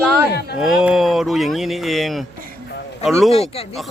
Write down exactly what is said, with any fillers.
โอ้ดูอย่างนี้นี่เองเอาลูก